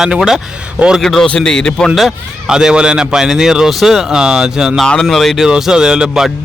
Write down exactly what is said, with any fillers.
അതിൻ്റെ കൂടെ ഓർക്കിഡ് റോസിൻ്റെ ഇരിപ്പുണ്ട്. അതേപോലെ തന്നെ പനിനീർ റോസ്, നാടൻ വെറൈറ്റി റോസ്, അതേപോലെ ബഡ്